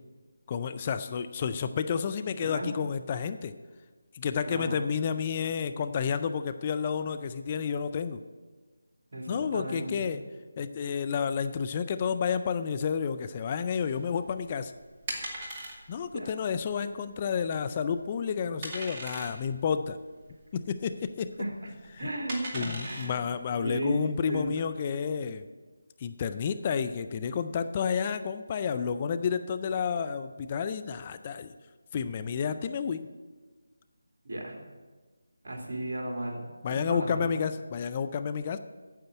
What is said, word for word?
Como, o sea, soy, soy sospechoso si me quedo aquí con esta gente. ¿Y qué tal que me termine a mí eh, contagiando porque estoy al lado de uno que sí tiene y yo no tengo? No, porque es Exactamente. que este, la, la instrucción es que todos vayan para la universidad. Digo, que se vayan ellos, yo me voy para mi casa. No, que usted no, eso va en contra de la salud pública, que no sé qué. Yo, nada, me importa. Y ma- hablé con un Sí, primo sí. mío que es internista y que tiene contactos allá, compa, y habló con el director del hospital y nada, tal. Firmé mi idea y me voy. Ya. Así a lo malo. Vayan a buscarme a mi casa, vayan a buscarme a mi casa.